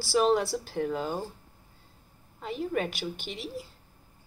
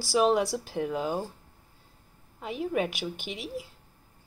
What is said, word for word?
console as a pillow. Are you retro kitty?